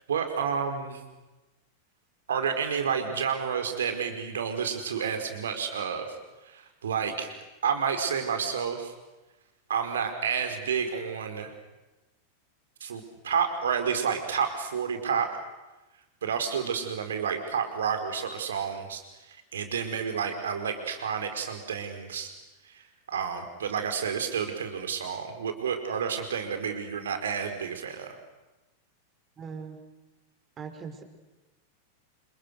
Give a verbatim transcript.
What um are there any like genres that maybe you don't listen to as much of? Like I might say myself, I'm not as big on f- pop, or at least like top forty pop, but I'll still listen to maybe like pop rock or certain songs, and then maybe like electronic some things. Um, but like I said, it still depends on the song. What, what are there some things that maybe you're not as big a fan of? Um, I can.